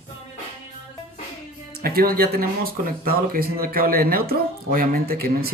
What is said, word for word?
Aquí ya tenemos conectado lo que es el cable de neutro, obviamente que no